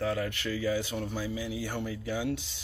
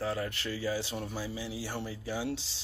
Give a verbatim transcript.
Thought I'd show you guys one of my many homemade guns.